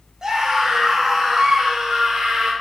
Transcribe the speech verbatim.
(no speech)